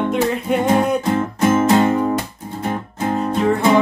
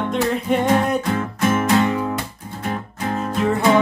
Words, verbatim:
their head. Your heart